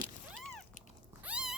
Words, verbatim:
(no speech)